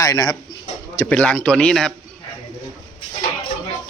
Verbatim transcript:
ได้นะครับจะเป็นรังตัวนี้นะครับ